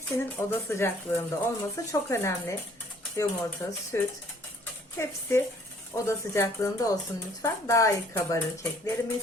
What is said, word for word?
Hepsinin oda sıcaklığında olması çok önemli. Yumurta, süt, hepsi oda sıcaklığında olsun lütfen. Daha iyi kabarır keklerimiz.